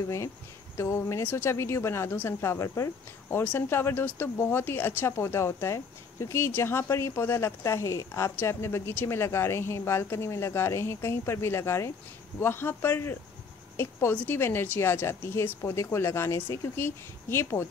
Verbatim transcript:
हुए हैं, तो मैंने सोचा वीडियो बना दूं सनफ्लावर पर। और सनफ्लावर दोस्तों बहुत ही अच्छा पौधा होता है, क्योंकि जहाँ पर ये पौधा लगता है, आप चाहे अपने बगीचे में लगा रहे हैं, बालकनी में लगा रहे हैं, कहीं पर भी लगा रहे हैं, वहाँ पर एक पॉजिटिव एनर्जी आ जाती है इस पौधे को लगाने से, क्योंकि ये पौधा